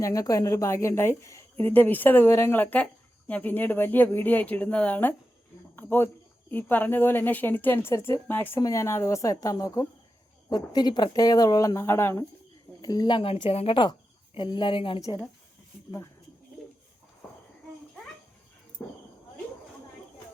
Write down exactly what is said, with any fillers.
ഞങ്ങൾക്കും അതിനൊരു ഭാഗ്യമുണ്ടായി. ഇതിൻ്റെ വിശദ വിവരങ്ങളൊക്കെ ഞാൻ പിന്നീട് വലിയ വീഡിയോ ആയിട്ട് ഇടുന്നതാണ്. അപ്പോൾ ഈ പറഞ്ഞതുപോലെ എന്നെ ക്ഷണിച്ചനുസരിച്ച് മാക്സിമം ഞാൻ ആ ദിവസം എത്താൻ നോക്കും. ഒത്തിരി പ്രത്യേകതകളുള്ള നാടാണ്. എല്ലാം കാണിച്ചു തരാം കേട്ടോ, എല്ലാവരെയും കാണിച്ചു തരാം.